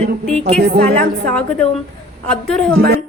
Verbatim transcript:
T K സലാം സ്വാഗതവും അബ്ദുറഹ്മാൻ